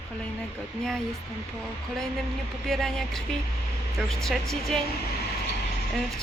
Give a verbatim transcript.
Kolejnego dnia jestem po kolejnym dniu pobierania krwi. To już trzeci dzień.